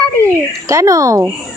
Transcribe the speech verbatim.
কেন?